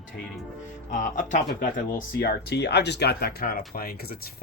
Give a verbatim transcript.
Uh, up top, I've got that little C R T. I've just got that kind of playing because it's fun.